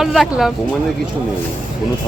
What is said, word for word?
রাখলাম। প্রমাণের কিছু নেই।